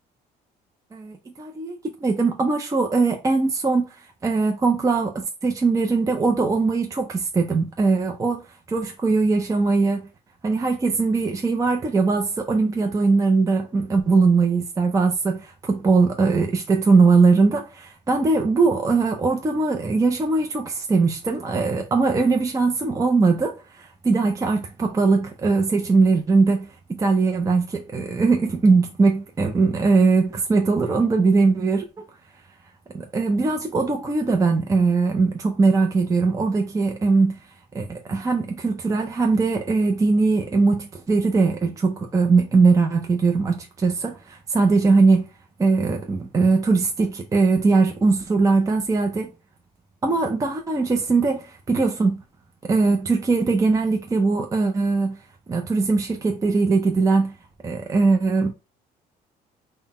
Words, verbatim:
Ee, İtalya'ya gitmedim ama şu e, en son e, konklav seçimlerinde orada olmayı çok istedim. E, o coşkuyu yaşamayı, hani herkesin bir şeyi vardır ya, bazısı olimpiyat oyunlarında e, bulunmayı ister, bazısı futbol e, işte turnuvalarında. Ben de bu e, ortamı yaşamayı çok istemiştim. E, ama öyle bir şansım olmadı. Bir dahaki artık papalık e, seçimlerinde İtalya'ya belki e, gitmek e, e, kısmet olur, onu da bilemiyorum. E, birazcık o dokuyu da ben e, çok merak ediyorum. Oradaki e, e, hem kültürel hem de e, dini motifleri de çok e, me- merak ediyorum açıkçası. Sadece hani e, e, turistik e, diğer unsurlardan ziyade, ama daha öncesinde biliyorsun e, Türkiye'de genellikle bu e, e, turizm şirketleriyle gidilen e, e,